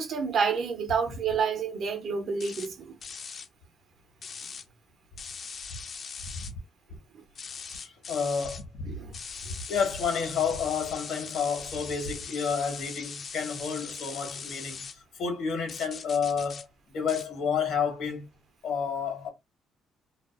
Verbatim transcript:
Them daily without realizing their global legacy. Uh, yeah, it's funny how uh, sometimes how so basic uh, as eating can hold so much meaning. Food units and uh, divides war have been uh,